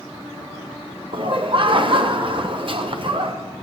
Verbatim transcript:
(no speech)